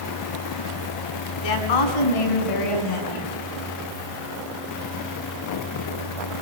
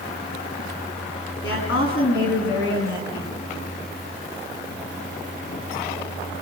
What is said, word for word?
That also made her very unhappy.